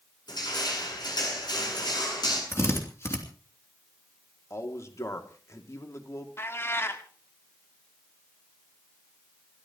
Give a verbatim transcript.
All was dark, and even the glow...